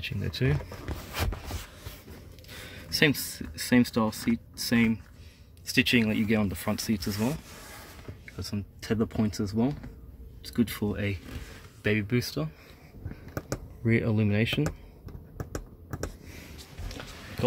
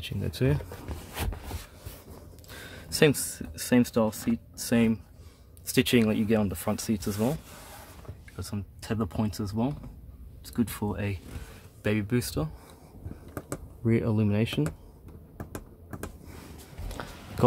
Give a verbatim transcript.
Showing that to you. Same same style seat, same stitching that you get on the front seats as well. Got some tether points as well. It's good for a baby booster. Rear illumination.